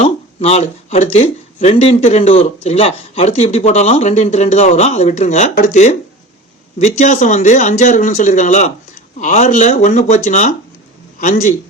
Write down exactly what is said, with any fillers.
நாலு. அடுத்து ரெண்டு இன்ட்டு ரெண்டு வரும் சரிங்களா. அடுத்து எப்படி போட்டாலும் ரெண்டு இன்ட்டு ரெண்டு தான் வரும், அதை விட்டுருங்க. அடுத்து வித்தியாசம் வந்து அஞ்சா இருக்கணும்னு சொல்லியிருக்காங்களா. ஆறில் ஒன்று போச்சுன்னா அஞ்சு,